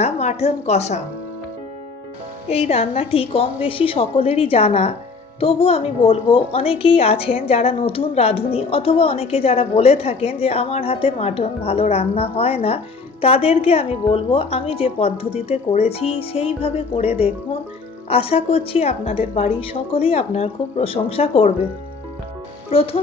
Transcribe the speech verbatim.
Mutton কষা। এই রান্নাটি কম বেশি সকলেরই জানা, তবু আমি বলবো অনেকেই আছেন যারা নতুন রাঁধুনি অথবা অনেকে যারা বলে থাকেন যে আমার হাতে মাটন ভালো রান্না হয় না, তাদেরকে আমি বলবো আমি যে পদ্ধতিতে করেছি সেইভাবে করে দেখুন। আশা করছি আপনাদের বাড়ির সকলেই আপনার খুব প্রশংসা করবে। প্রথম